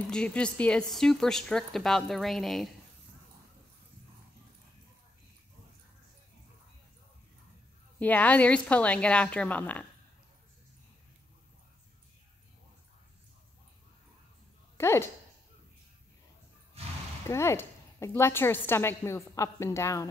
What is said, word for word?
just be super strict about the rain aid. Yeah, there's pulling. Get after him on that. Good. Good. Like let your stomach move up and down.